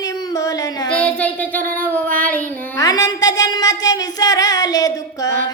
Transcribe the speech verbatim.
लिंबोलन ते चैत्य चरण वाळीन अनंत जन्माचे विसरले दुःख